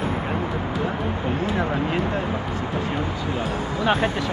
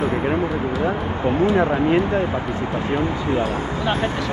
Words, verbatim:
Lo que queremos recuperar como una herramienta de participación ciudadana. Una gente